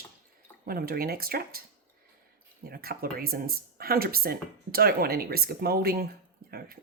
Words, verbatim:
when I'm doing an extract. You know, a couple of reasons. one hundred percent don't want any risk of moulding. You know,